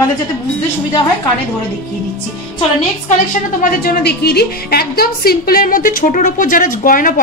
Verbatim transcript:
তাহলে যাতে বুঝতে সুবিধা হয় কানে ধরে দেখিয়ে দিচ্ছি। চলো নেক্সট কালেকশনে তোমাদের জন্য দেখিয়ে দিই। একদম সিম্পলের মধ্যে ছোটর উপর যারা গয়না